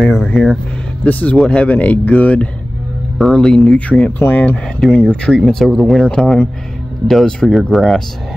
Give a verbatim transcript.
over here. This is what having a good early nutrient plan, doing your treatments over the winter time, does for your grass.